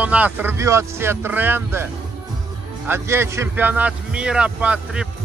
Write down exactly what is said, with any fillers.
У нас рвет все тренды. А где чемпионат мира по стрип